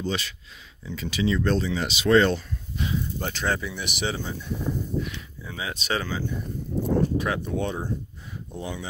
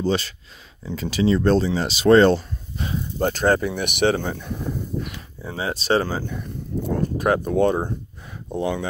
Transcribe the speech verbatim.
and continue building that swale by trapping this sediment, and that sediment will trap the water along that